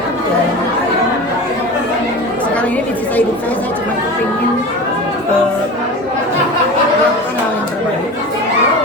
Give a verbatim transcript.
Sekarang ini di sisa hidup saya, saya cuma kepingin uh, melakukan hal yang terbaik.